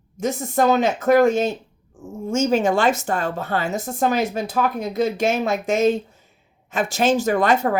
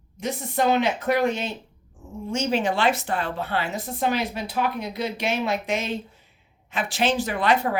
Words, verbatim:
This is someone that clearly ain't leaving a lifestyle behind. This is somebody who's been talking a good game like they have changed their life around.